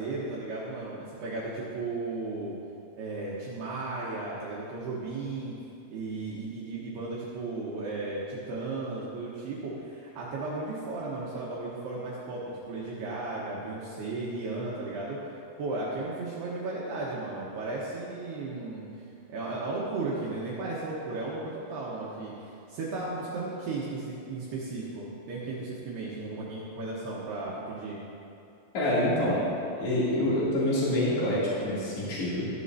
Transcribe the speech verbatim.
tá ligado, mano? Essa pegada tipo é, Tim Maia, tá ligado? Tom Jobim e, e, e banda tipo é, Titãs, do tipo, até bagulho de fora, mano, só bagulho de fora mais pop, tipo Lady Gaga, Beyoncé, Rihanna, tá ligado? Pô, aqui é um festival de variedade, mano, parece... É uma, é uma loucura aqui, né? Nem parece loucura, é uma loucura total, mano, aqui. Você tá buscando o que em específico? Tem o que especificamente, uma recomendação pra pedir? Cara, então, eu, eu também sou bem eclético nesse sentido.